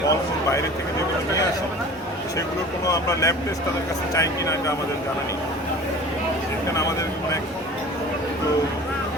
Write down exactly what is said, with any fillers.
বাইরে থেকে যেগুলো নিয়ে আসে সেগুলোর কোনো আমরা ল্যাব টেস্ট তাদের কাছে চাই কিনা এটা আমাদের জানা নেই। সেখানে আমাদের মানে একটু